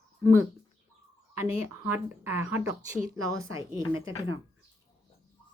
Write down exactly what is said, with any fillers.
หมึกอันนี้ฮอตอ่าฮอตดอกชีสเราใส่เองนะจ๊ะพี่น้อง